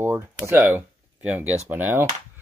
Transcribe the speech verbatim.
Okay. So, if you haven't guessed by now,